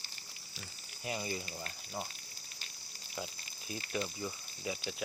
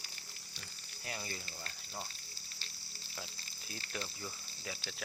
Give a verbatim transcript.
แห้งอยู่หรอวะเนาะกัดทีเติบอยู่แดดจะ